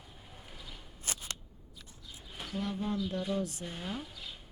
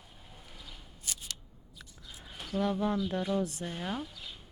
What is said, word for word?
Lavanda rosea.